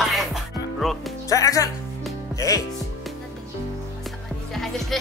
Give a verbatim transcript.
Roll. Saya action. Eh. Masa manija aja deh.